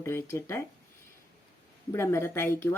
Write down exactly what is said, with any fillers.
വെച്ചിട്ട് ഇവിടം വരെ തയ്ക്കുക.